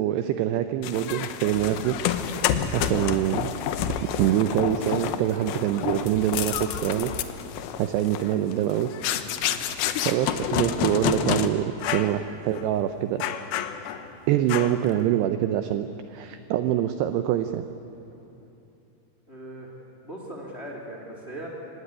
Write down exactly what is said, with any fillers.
وإيثيكال هاكينج برضه استخدمناها فيه عشان تنزيل كويس يعني. كذا حد كان بيريكومند إن أنا أخش يعني، هيساعدني كمان قدام أوي. خلاص بس بقول لك يعني أنا محتاج أعرف كده إيه اللي أنا ممكن أعمله بعد كده عشان أضمن مستقبل كويس يعني. بص أنا مش عارف يعني، بس هي